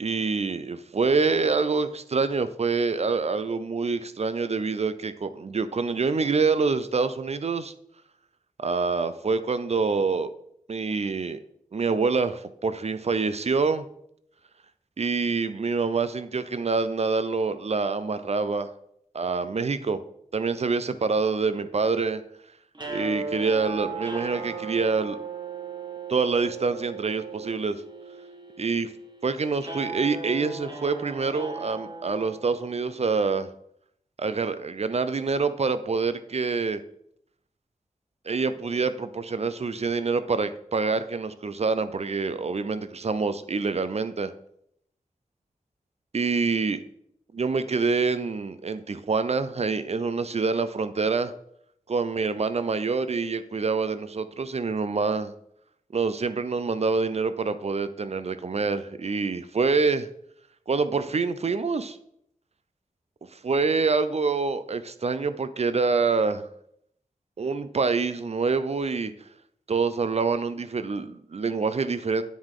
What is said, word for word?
Y fue algo extraño, fue a- algo muy extraño debido a que cu- yo, cuando yo emigré a los Estados Unidos, ah, fue cuando mi, mi abuela f- por fin falleció y mi mamá sintió que nada, nada lo, la amarraba a México. También se había separado de mi padre y quería, la- me imagino que quería toda la distancia entre ellos posibles. Y fue que nos fui, e- ella, se fue primero a, a los Estados Unidos a, a gar- ganar dinero para poder que ella pudiera proporcionar suficiente dinero para pagar que nos cruzaran, porque obviamente cruzamos ilegalmente. Y yo me quedé en, en Tijuana, ahí en una ciudad en la frontera, con mi hermana mayor y ella cuidaba de nosotros y mi mamá nos, siempre nos mandaba dinero para poder tener de comer. Y fue, cuando por fin fuimos, fue algo extraño porque era un país nuevo y todos hablaban un difer- lenguaje diferente.